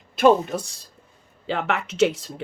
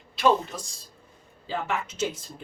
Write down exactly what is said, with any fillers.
told us, yeah, back to Jason again.